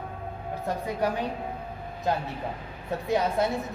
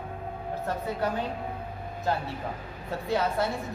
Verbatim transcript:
और सबसे कम है चांदी का। सबसे आसानी से